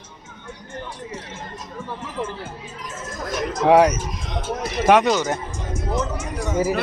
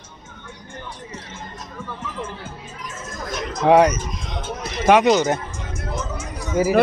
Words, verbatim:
हाय कहाँ पे हो रहा है?